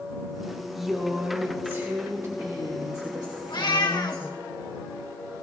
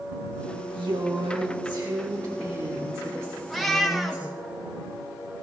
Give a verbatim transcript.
You're tuned in to the sounds of